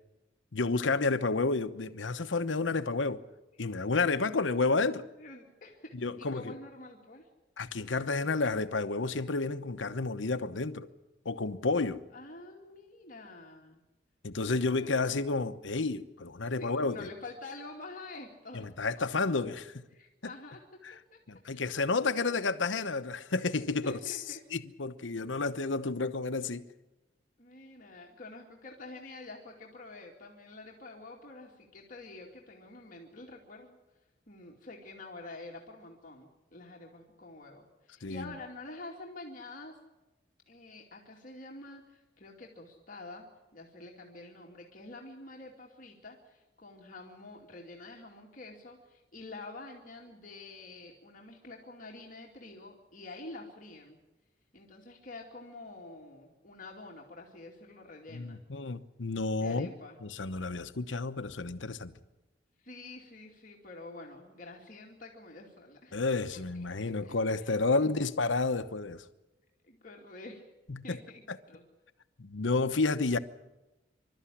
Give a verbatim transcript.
Yo busqué a mi arepa de huevo y yo, me, me hace favor y me da una arepa de huevo. Y me da una arepa con el huevo adentro. Yo, ¿Y como cómo es que, normal, pues? aquí en Cartagena las arepas de huevo siempre vienen con carne molida por dentro o con pollo. Ah, mira. Entonces yo me quedé así como, hey, pero una arepa de Sí, huevo, no le que, falta algo más a que me esto. estás estafando. Que, Ajá. ay, que se nota que eres de Cartagena, ¿verdad? Y yo, sí, porque yo no la estoy acostumbrado a comer así. Mira, conozco Cartagena y allá fue que probé también la arepa de huevo, pero así que te digo que tengo en mi mente el recuerdo. Mm, sé que en ahora era por montón las arepas con huevo. Y Sí, ahora no. no las hacen bañadas, eh, acá se llama, creo que tostada, ya se le cambió el nombre, que es la misma arepa frita con jamón, rellena de jamón queso, y la bañan de una mezcla con harina de trigo y ahí la fríen. Entonces queda como una dona, por así decirlo, rellena Mm, de no, arepa. o sea, no lo había escuchado, pero suena interesante. Sí, sí, sí, pero bueno, grasienta como yo sola. Eh, sí, me imagino, colesterol disparado después de eso. Correcto. No, fíjate, ya